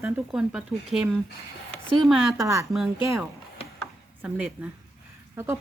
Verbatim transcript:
นั้นทุกคนปลาทูเค็มซื้อมาตลาดเมืองแก้วสำเร็จนะแล้วก็